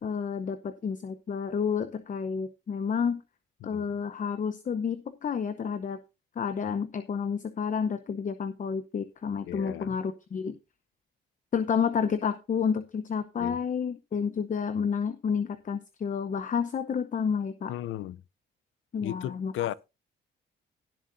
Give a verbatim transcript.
eee, dapat insight baru terkait memang, eee, harus lebih peka ya terhadap keadaan ekonomi sekarang dan kebijakan politik karena itu Iya, mempengaruhi terutama target aku untuk iya. tercapai dan juga menang meningkatkan skill bahasa terutama ya, Kak. Hmm, Iya, gitu, Kak. makasih.